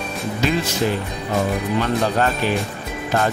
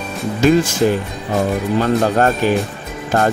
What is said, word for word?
दिल से और मन लगा के